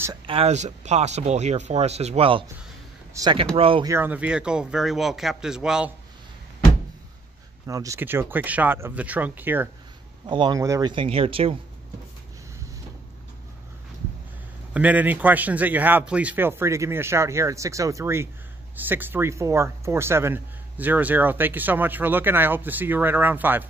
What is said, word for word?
as possible here for us as well. Second row here on the vehicle, very well kept as well. And I'll just get you a quick shot of the trunk here along with everything here too. Amid any questions that you have, please feel free to give me a shout here at six oh three, six three four, four seven zero zero. Thank you so much for looking. I hope to see you right around five.